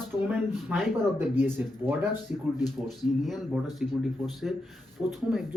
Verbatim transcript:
স্টোম্যান sniper of the BSF, border security force, Indian border security ফোর্সের প্রথম একজন